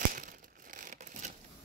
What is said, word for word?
(no speech)